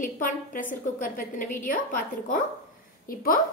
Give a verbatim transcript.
clip on pressure cooker பத்தின video பார்த்திருக்கோம். இப்போ